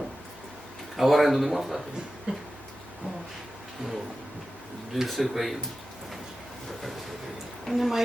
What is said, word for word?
Agora ainda demonstrate. No, do seu país.